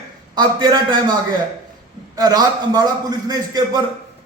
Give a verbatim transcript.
अब तेरा टाइम आ गया है। रात अंबाड़ा पुलिस ने इसके ऊपर